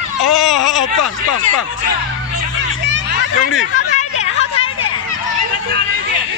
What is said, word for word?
哦哦哦，棒棒棒！用力。